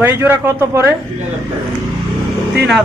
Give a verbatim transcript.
এই জোড়া কত পড়ে? তিন হাজার।